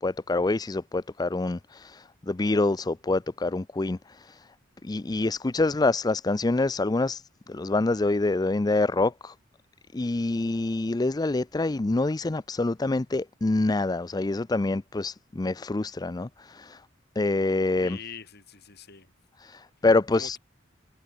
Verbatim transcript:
puede tocar Oasis o puede tocar un The Beatles o puede tocar un Queen. Y, y escuchas las, las canciones, algunas de las bandas de hoy de, de hoy en día de rock, y lees la letra y no dicen absolutamente nada. O sea, y eso también pues me frustra, ¿no? Eh, Sí, sí, sí, sí, sí. pero Como pues, que,